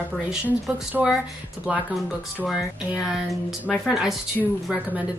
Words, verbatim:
Reparations bookstore. It's a black owned bookstore, and my friend Ice two recommended